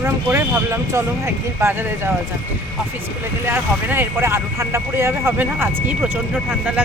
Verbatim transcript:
Programme করে ভাবলাম চলো একদিন বাজারে যাওয়া যাক। অফিস খুলে গেলে আর হবে না, এরপরে আরও ঠান্ডা পড়ে যাবে, হবে না। আজকেই প্রচণ্ড ঠান্ডা লাগে।